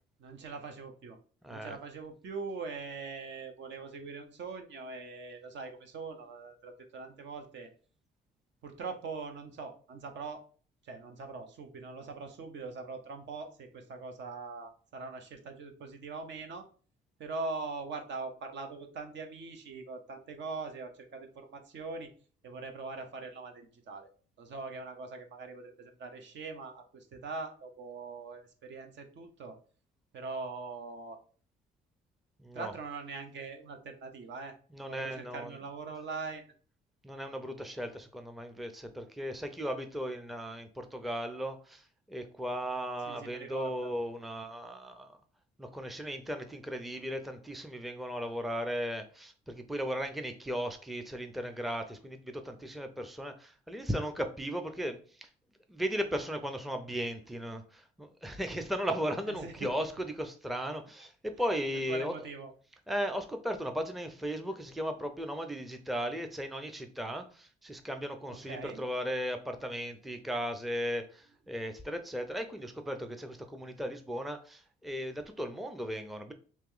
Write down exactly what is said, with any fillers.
non ce la facevo più, non eh. ce la facevo più e volevo seguire un sogno e lo sai come sono, te l'ho detto tante volte, purtroppo non so, non saprò, cioè non saprò subito, non lo saprò subito, lo saprò tra un po' se questa cosa sarà una scelta positiva o meno, però guarda, ho parlato con tanti amici, con tante cose, ho cercato informazioni e vorrei provare a fare il nomade digitale. Lo so che è una cosa che magari potrebbe sembrare scema a quest'età, dopo l'esperienza e tutto, però no. Tra l'altro non ho neanche un'alternativa, eh. Non è, cercarmi no, un lavoro online. Non è una brutta scelta secondo me invece, perché sai che io abito in, in Portogallo e qua sì, sì, avendo una, una connessione internet incredibile, tantissimi vengono a lavorare, perché puoi lavorare anche nei chioschi, c'è l'internet gratis, quindi vedo tantissime persone. All'inizio non capivo perché vedi le persone quando sono abbienti, no? Che stanno lavorando in un sì. chiosco, dico strano. E poi ho, eh, ho scoperto una pagina in Facebook che si chiama proprio Nomadi Digitali e c'è in ogni città, si scambiano consigli okay. per trovare appartamenti, case, eccetera, eccetera. E quindi ho scoperto che c'è questa comunità a Lisbona e da tutto il mondo vengono.